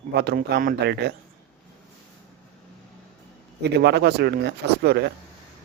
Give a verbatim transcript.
Bathroom common toilet. இது வடக்கு வாசல் வீடுங்க, ஃபஸ்ட் ஃப்ளோரு.